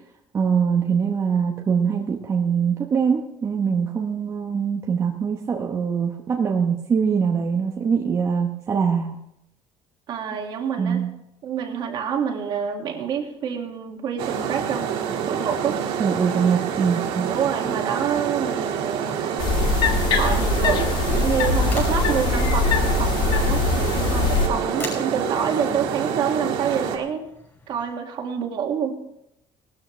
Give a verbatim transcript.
Ờ, thế nên là thường hay bị thành thức đêm ấy. Thế nên mình không ờ, thỉnh thoảng hơi sợ bắt đầu một series nào đấy nó sẽ bị ờ, sa đà. À, giống Ừ. mình á, mình hồi đó mình ờ, bạn biết phim Prison Break không? Tù ngục á. Ừ, ừ, công nhận. Ừ. Đúng rồi, hồi đó mình coi một lượt kiểu như không có hết luôn năm phần năm phần mà á, kiểu như coi một phần á, từ tối cho tới sáng sớm năm sáu giờ sáng coi mà không buồn ngủ luôn.